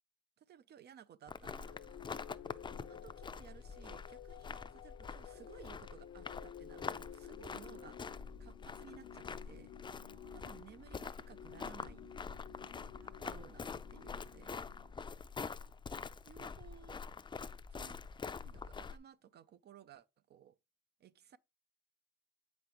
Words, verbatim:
例えば今日嫌なことあったんですよ。その時ってやるし、逆に例えば今日すごいいいことがあったってなるとすぐ脳が活発になっちゃって、多分眠りが深くならないようなっていうので、頭とか心がこうエキサイ